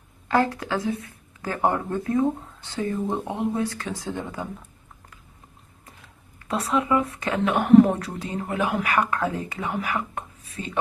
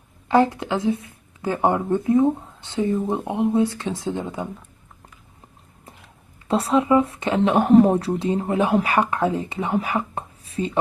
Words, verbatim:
Act as if they are with you, so you will always consider them. تصرف كأنهم موجودين ولهم حق عليك، لهم حق في